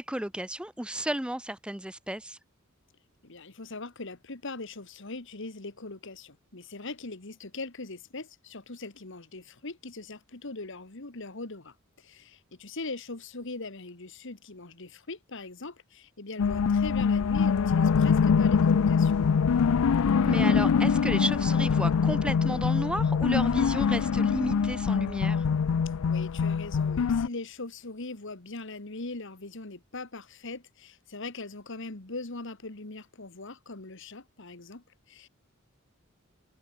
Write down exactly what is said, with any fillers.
colocation ou seulement certaines espèces? Eh bien, il faut savoir que la plupart des chauves-souris utilisent l'écholocation. Mais c'est vrai qu'il existe quelques espèces, surtout celles qui mangent des fruits, qui se servent plutôt de leur vue ou de leur odorat. Et tu sais, les chauves-souris d'Amérique du Sud qui mangent des fruits, par exemple, eh bien, elles voient très bien la nuit et elles n'utilisent presque pas l'écholocation. Mais alors, est-ce que les chauves-souris voient complètement dans le noir ou leur vision reste limitée sans lumière? Oui, tu as raison. Même si les chauves-souris voient bien la nuit, leur vision n'est pas parfaite. C'est vrai qu'elles ont quand même besoin d'un peu de lumière pour voir, comme le chat, par exemple.